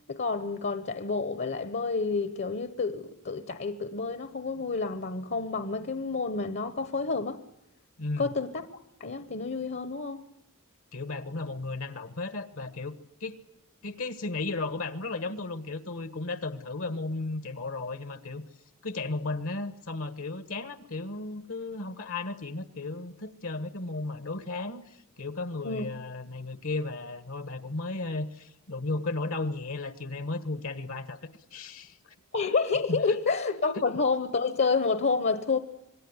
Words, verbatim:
Thế còn còn chạy bộ với lại bơi thì kiểu như tự tự chạy tự bơi nó không có vui lòng bằng không bằng mấy cái môn mà nó có phối hợp á, ừ. có tương tác á thì nó vui hơn đúng không? Kiểu bà cũng là một người năng động phết á, và kiểu cái cái cái suy nghĩ vừa rồi của bà cũng rất là giống tôi luôn. Kiểu tôi cũng đã từng thử về môn chạy bộ rồi, nhưng mà kiểu cứ chạy một mình á, xong mà kiểu chán lắm, kiểu cứ không có ai nói chuyện hết, kiểu thích chơi mấy cái môn mà đối kháng, kiểu có người ừ. này người kia, và thôi bà cũng mới đụng vô cái nỗi đau nhẹ là chiều nay mới thua cha Revive thật á. Trong một hôm tôi chơi một hôm mà thua